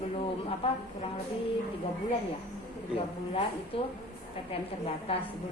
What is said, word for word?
Belum apa kurang lebih tiga bulan ya, tiga bulan itu P T M terbatas.